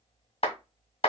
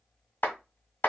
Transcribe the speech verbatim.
(no speech)